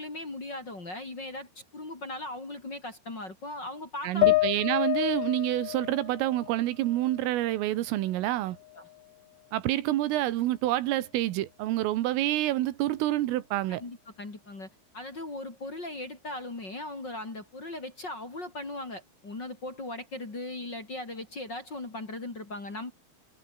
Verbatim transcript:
அவங்களுமே முடியாதவங்க. இவன் ஏதாச்சும் குறும்பு பண்ணாலும் அவங்களுக்குமே கஷ்டமா இருக்கும். அவங்க பாக்க கண்டிப்பா. ஏன்னா வந்து நீங்க சொல்றத பார்த்தா உங்க குழந்தைக்கு மூன்றரை வயது சொன்னீங்களா? கண்டிப்பா. அப்படி இருக்கும்போது அதுவுங்க டுவாட்லர் ஸ்டேஜ். அவங்க ரொம்பவே வந்து துரு துருன்னு இருப்பாங்க. கண்டிப்பா, கண்டிப்பாங்க. அதாவது ஒரு பொருள எடுத்தாலுமே, அவங்க அந்த பொருள வச்சு அவ்ளோ பண்ணுவாங்க. ஒண்ணு அத போட்டு உடைக்கிறது, இல்லாட்டி அத வச்சு ஏதாச்சும் ஒண்ணு பண்றதுன்னு இருப்பாங்க. நம்